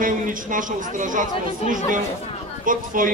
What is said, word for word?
pełnić naszą strażacką służbę pod Twoim